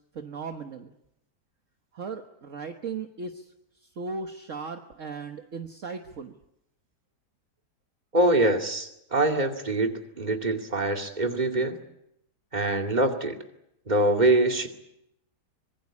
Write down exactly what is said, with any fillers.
phenomenal. Her writing is so sharp and insightful. Oh, yes, I have read Little Fires Everywhere and loved it. The way she